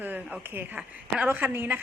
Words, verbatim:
เพลิงโอเคค่ะงั้นเอารถคันนี้นะคะ